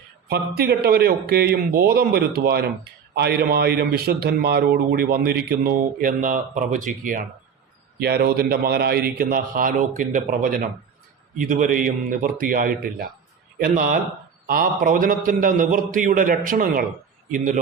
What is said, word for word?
ഭക്തികെട്ടവരെ ഒക്കെയും ബോധം വരുത്തുവാനും ആയിരം ആയിരം വിശുദ്ധന്മാരോടുകൂടി വന്നിരിക്കുന്നു എന്ന് പ്രവചിക്കുകയാണ്. യാരോദിൻ്റെ മകനായിരിക്കുന്ന ഹാനോക്കിൻ്റെ പ്രവചനം ഇതുവരെയും നിവൃത്തിയായിട്ടില്ല. എന്നാൽ ആ പ്രവചനത്തിൻ്റെ നിവൃത്തിയുടെ ലക്ഷണങ്ങൾ ഇന്ന്